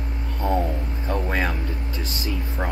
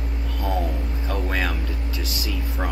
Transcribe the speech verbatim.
home, O M, to, to see from